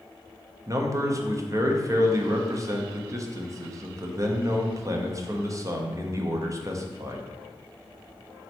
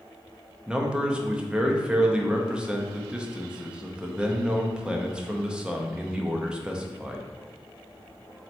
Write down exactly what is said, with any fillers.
Numbers which very fairly represent the distances of the then known planets from the Sun in the order specified.